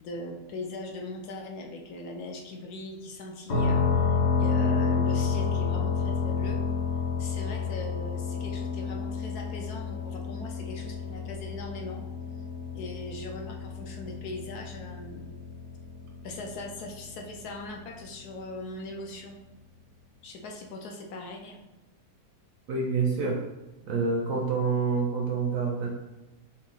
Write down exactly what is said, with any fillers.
de paysages de montagne avec euh, la neige qui brille, qui scintille, euh, et euh, le ciel qui est vraiment très très bleu. C'est vrai que euh, c'est quelque chose qui est vraiment très apaisant. Enfin, pour moi, c'est quelque chose qui m'apaise énormément. Et je remarque en fonction des paysages, euh, ça, ça, ça, ça fait ça a un impact sur euh, mon émotion. Je sais pas si pour toi c'est pareil. Oui, bien sûr. Euh, quand on, quand on regarde